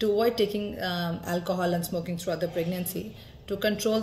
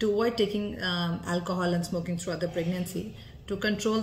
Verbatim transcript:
to avoid taking um, alcohol and smoking throughout the pregnancy, to control